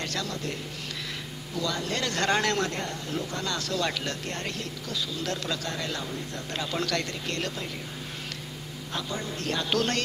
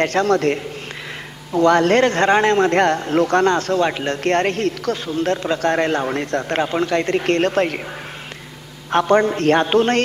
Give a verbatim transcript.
त्याच्यामध्ये वाल्हेर घराण्यामधल्या लोकांना असं वाटलं की अरे ही इतकं सुंदर प्रकार आहे लावणीचा, तर आपण काहीतरी केलं पाहिजे. आपण यातूनही